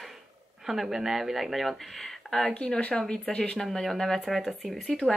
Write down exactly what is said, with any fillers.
vannak benne elvileg nagyon uh, kínosan vicces és nem nagyon nevetsz rajta szívű szituáció.